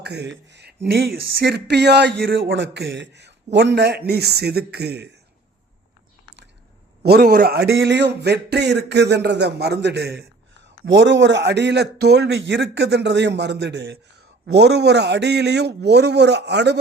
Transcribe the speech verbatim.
நீ சிற்பியா இரு, உனக்கு ஒன்றை நீ செதுக்கு. ஒரு ஒரு அடியிலையும் வெற்றி இருக்குதுன்றதை மறந்துடு, ஒரு ஒரு அடியில் தோல்வி இருக்குதுன்றதையும் மறந்துடு. ஒரு ஒரு அடியிலையும் ஒரு ஒரு அனுபவம்